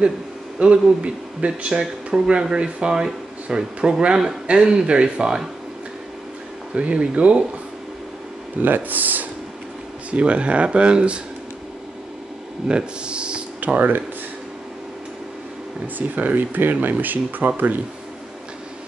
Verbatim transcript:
did a little bit, bit check, program verify, sorry, program and verify. So here we go. Let's see what happens. Let's start it and see if I repaired my machine properly.